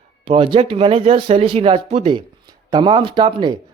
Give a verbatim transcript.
project manager શૈલેષી રાજપૂતે તમામ સ્ટાફને